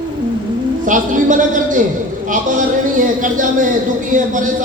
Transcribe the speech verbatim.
शास्त्री मना करते हैं। आप अगर ऋणी है, कर्जा में है, दुखी है, परेशान